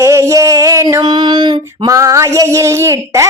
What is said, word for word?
ஏனும் மாயையில் இட்ட